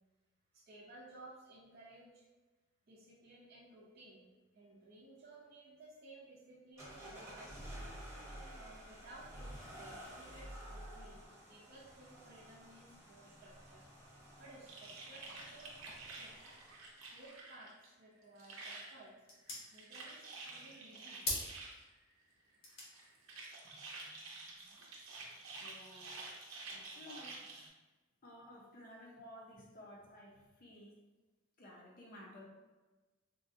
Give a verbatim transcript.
Stable jobs encourage discipline and routine, and dream job need the same discipline and routine. And without it, pressure builds quickly. People think freedom means no structure, but structure supports success. Both paths require efforts. Neither is truly easy. So, actually, uh, after having all these thoughts, I feel clarity matters